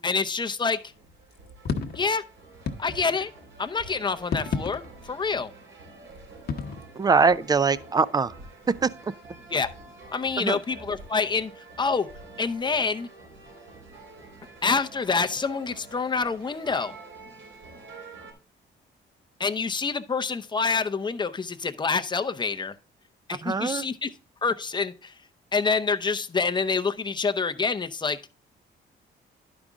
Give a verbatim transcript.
And it's just like, yeah, I get it. I'm not getting off on that floor. For real. Right. They're like, uh-uh. Yeah. I mean, you know, people are fighting. Oh, and then after that, someone gets thrown out a window. And you see the person fly out of the window because it's a glass elevator. And uh-huh. you see this person, and then they're just, and then they look at each other again, and it's like,